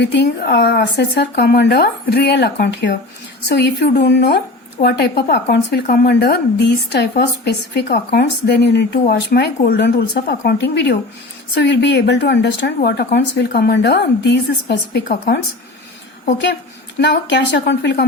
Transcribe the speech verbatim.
Everything uh, assets are come under real account here. So if you don't know what type of accounts will come under these type of specific accounts, then you need to watch my golden rules of accounting video. So you'll be able to understand what accounts will come under these specific accounts. Okay, now cash account will come